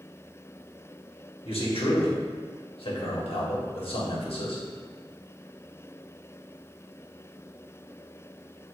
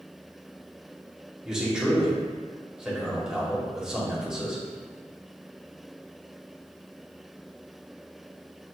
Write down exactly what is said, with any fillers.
You see truth, said Colonel Talbot with some emphasis.